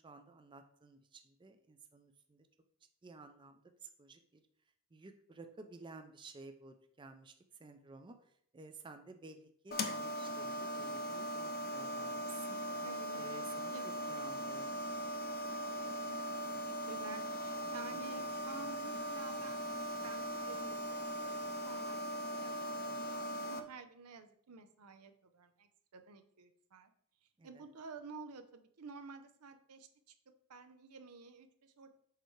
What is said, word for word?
şu anda anlattığın biçimde insanın üstünde çok ciddi anlamda psikolojik bir yük bırakabilen bir şey bu tükenmişlik sendromu. Eee, sen de belli ki kendi işlerinde denediğin farkına varmışsın. Eee, seni çok iyi anlıyorum. Teşekkürler. Yani, şu an mesela ben ben, eee, çalışıyorum, normal çalışıyorum ama her gün ne yazık ki mesaiye kalıyorum ekstradan iki üç saat. E, bu Evet. da ne oluyor tabii ki normalde saat beşte çıkıp ben yemeği üç beş ortak